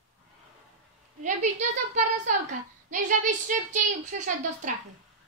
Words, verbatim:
Żebyś dostał parasolka. No i żebyś szybciej przyszedł do strefy.